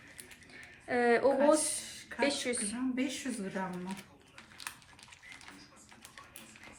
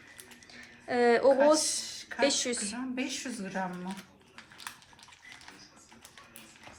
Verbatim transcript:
Ee, o kaç, boz kaç beş yüz. Gram? beş yüz gram mı?